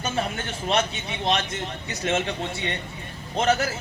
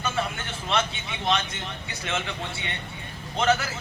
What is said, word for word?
हमने जो शुरुआत की थी वो आज किस लेवल पे पहुंची है और अगर